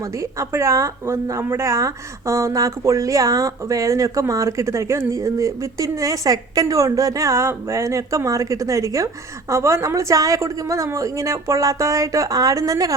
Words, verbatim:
മതി. അപ്പോഴാ നമ്മുടെ ആ നാക്ക് പൊള്ളി ആ വേദനയൊക്കെ മാറി കിട്ടുന്നതായിരിക്കും. വിത്തിൻ എ സെക്കൻഡ് കൊണ്ട് തന്നെ ആ വേദനയൊക്കെ മാറി കിട്ടുന്നതായിരിക്കും. അപ്പോൾ നമ്മൾ ചായ കുടിക്കുമ്പോൾ നമ്മൾ ഇങ്ങനെ പൊള്ളാത്തതായിട്ട് ആരും തന്നെ